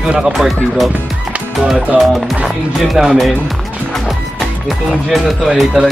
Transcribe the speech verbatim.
yung naka-park dito. But um, ito yung gym namin. Itong gym na to ay talaga